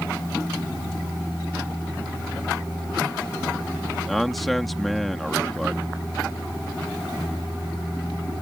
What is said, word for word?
Nonsense, man. Alright, bud.